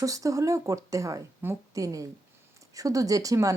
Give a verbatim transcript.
সুস্থ হলেও করতে হয়, মুক্তি নেই। শুধু জেঠিমা